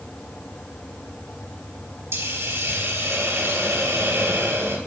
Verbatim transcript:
(no speech)